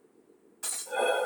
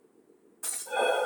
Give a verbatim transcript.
(no speech)